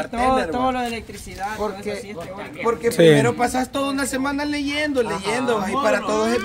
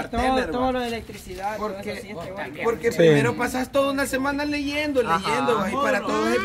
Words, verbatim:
Todo, todo lo de electricidad. Porque, porque sí. primero pasas toda una semana leyendo, leyendo, ajá, y para todos